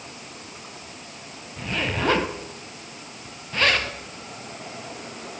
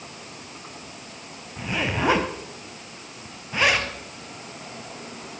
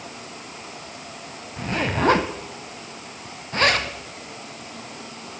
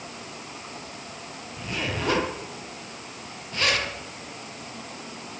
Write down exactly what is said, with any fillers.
(no speech)